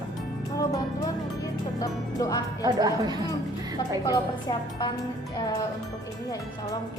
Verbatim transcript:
Kalau bantuan mungkin tetap doa ya. Oh, doa. Hmm. Tapi okay. Kalau persiapan uh, untuk ini ya insya Allah